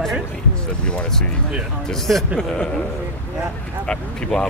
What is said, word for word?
Said we want to see just uh, uh, people have